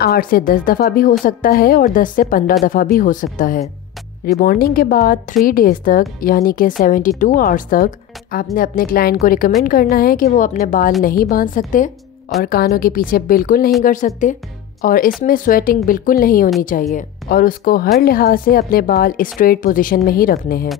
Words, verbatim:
आठ से दस दफ़ा भी हो सकता है और दस से पंद्रह दफ़ा भी हो सकता है। रिबॉन्डिंग के बाद थ्री डेज़ तक यानी कि सेवेंटी टू आवर्स तक आपने अपने क्लाइंट को रिकमेंड करना है कि वो अपने बाल नहीं बांध सकते और कानों के पीछे बिल्कुल नहीं कर सकते और इसमें स्वेटिंग बिल्कुल नहीं होनी चाहिए और उसको हर लिहाज से अपने बाल स्ट्रेट पोजीशन में ही रखने हैं।